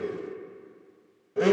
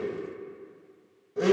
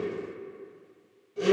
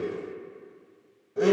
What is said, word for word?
(no speech)